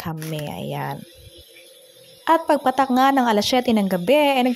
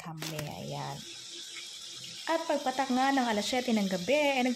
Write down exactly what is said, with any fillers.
kami. Ayan. At pagpatak nga ng alas siyete ng gabi, ay